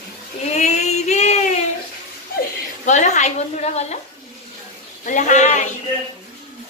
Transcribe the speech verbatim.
এই রে বলো হাই বন্ধুরা, বলো বলে হাই।